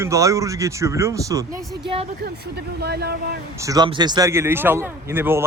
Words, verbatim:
Daha yorucu geçiyor biliyor musun? Neyse gel bakalım şurada bir olaylar var mı? Şuradan bir sesler geliyor inşallah. Aynen. Yine bir olay